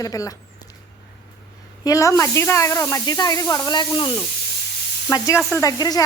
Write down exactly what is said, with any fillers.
పిల్ల వీళ్ళు మజ్జిగ తాగరు, మజ్జిగ తాగితే గొడవ లేకుండా ఉండు. మజ్జిగ అసలు దగ్గర